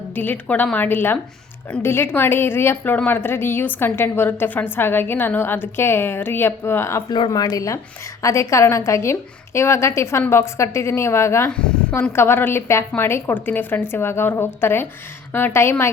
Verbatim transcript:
Delete ಕೂಡ ಮಾಡಿಲ್ಲ. Delete ಮಾಡಿ ರೀ ಅಪ್ಲೋಡ್ ಮಾಡಿದ್ರೆ ರೀಯೂಸ್ ಕಂಟೆಂಟ್ ಬರುತ್ತೆ ಫ್ರೆಂಡ್ಸ್. ಹಾಗಾಗಿ ನಾನು ಅದಕ್ಕೆ ರೀ ಅಪ್ ಅಪ್ಲೋಡ್ ಮಾಡಿಲ್ಲ. ಅದೇ ಕಾರಣಕ್ಕಾಗಿ ಇವಾಗ ಟಿಫನ್ ಬಾಕ್ಸ್ ಕಟ್ಟಿದ್ದೀನಿ. ಇವಾಗ ಒಂದು ಕವರಲ್ಲಿ ಪ್ಯಾಕ್ ಮಾಡಿ ಕೊಡ್ತೀನಿ ಫ್ರೆಂಡ್ಸ್. ಇವಾಗ ಅವ್ರು ಹೋಗ್ತಾರೆ, ಟೈಮ್ ಆಗಿ